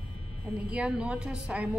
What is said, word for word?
And again, notice I'm